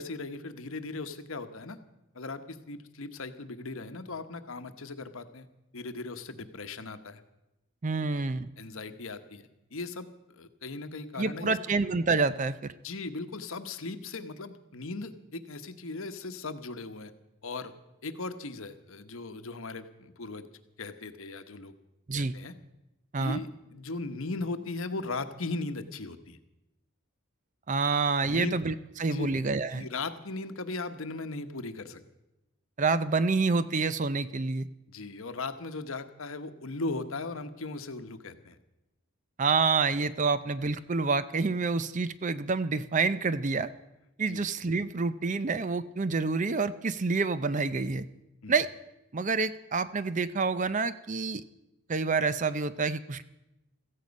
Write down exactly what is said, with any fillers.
ऐसी रही, फिर धीरे-धीरे उससे क्या होता है ना, अगर आपकी स्लीप स्लीप साइकिल बिगड़ ही रहा है ना, तो आप ना काम अच्छे से कर पाते हैं। धीरे-धीरे उससे डिप्रेशन आता है, हुँ, एंग्ज़ायटी आती है। ये सब अ, कहीं न कहीं ये कारण है, पूरा इसको चेन बनता जाता है फिर। जी, बिल्कुल, सब स्लीप से मतलब नींद एक ऐसी चीज़ है, इससे सब जुड़े हुए हैं। और एक और चीज़ है अ, जो जो हमारे पूर्वज कहते थे या जो लोग जी, कहते हैं हाँ। कि जो नींद होती है, वो रात की ही नींद अच्छी होती है। हाँ, ये तो नींद बिल्कुल सही जी, बोली गया है। जी, रात की नींद कभी आप दिन में नहीं पूरी कर सकते। रात बनी ही होती है सोने के लिए। जी, और रात में जो जागता है वो उल्लू होता है, और हम क्यों उसे उल्लू कहते हैं। हाँ, ये तो आपने बिल्कुल वाक़ई में उस चीज़ को एकदम डिफ़ाइन कर दिया कि जो जी। स्लीप रूटीन है वो क्यों ज़रूरी है और किस लिए वो बनाई गई है। हुँ, नहीं, मगर एक आपने भी देखा होगा ना कि कई बार ऐसा भी होता है कि कुछ